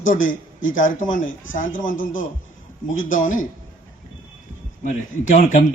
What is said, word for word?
తోటి ఈ కార్యక్రమాన్ని సాయంత్రం అంతంతో ముగిద్దామని మరి ఇంకేమైనా